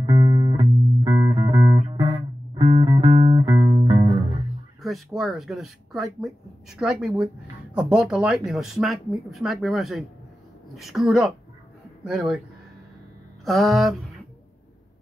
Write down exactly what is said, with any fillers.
Chris Squire is going to strike me, strike me with a bolt of lightning, or smack me, smack me around, saying, "You screwed up." Anyway, uh,